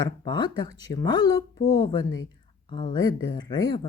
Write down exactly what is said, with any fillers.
В Карпатах чимало повеней, але дерева